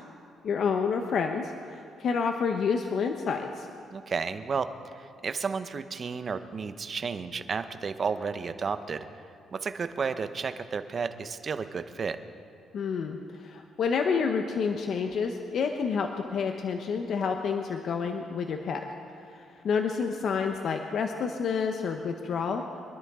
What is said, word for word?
your own or friends, can offer useful insights. Okay, well, if someone's routine or needs change after they've already adopted, what's a good way to check if their pet is still a good fit? Hmm. Whenever your routine changes, it can help to pay attention to how things are going with your pet. Noticing signs like restlessness or withdrawal